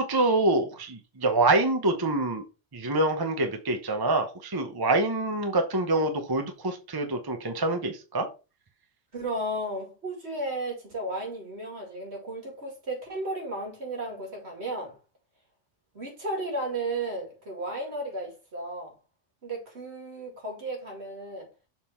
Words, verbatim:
호주 혹시 이제 와인도 좀 유명한 게 몇 개 있잖아. 혹시 와인 같은 경우도 골드코스트에도 좀 괜찮은 게 있을까? 그럼 호주에 진짜 와인이 유명하지. 근데 골드코스트의 탬버린 마운틴이라는 곳에 가면 위처리라는 그 와이너리가 있어. 근데 그 거기에 가면은